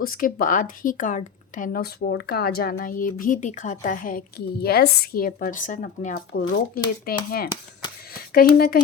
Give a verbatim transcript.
उसके बाद ही card ten of sword का आ जाना ये भी दिखाता है कि यस ये पर्सन अपने आप को रोक लेते हैं, कहीं ना कहीं